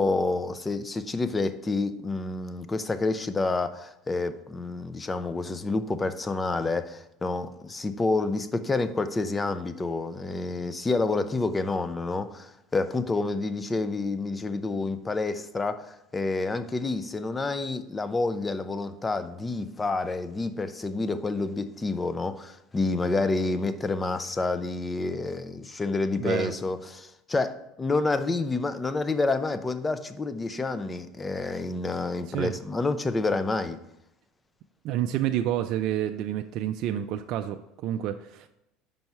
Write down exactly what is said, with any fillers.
se, se ci rifletti, mh, questa crescita, eh, mh, diciamo, questo sviluppo personale, no, si può rispecchiare in qualsiasi ambito, eh, sia lavorativo che non, no? Eh, appunto, come ti dicevi, mi dicevi tu in palestra, eh, anche lì, se non hai la voglia e la volontà di fare, di perseguire quell'obiettivo, no? Di magari mettere massa, di eh, scendere di Vero. peso, cioè non arrivi, ma non arriverai mai, puoi andarci pure dieci anni eh, in, eh, in Sì. palestra, ma non ci arriverai mai. È un insieme di cose che devi mettere insieme, in quel caso comunque